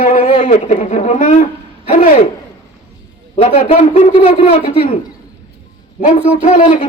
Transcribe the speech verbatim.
Kita di rumah, hari, lada dam kun kita jual kitin, bom sutra lagi